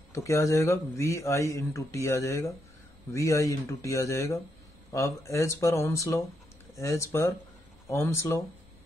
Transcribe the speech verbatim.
तो क्या आ जाएगा, वी आई इंटू टी आ जाएगा, वी आई इंटू टी आ जाएगा। अब as per Ohm's law, as per Ohm's law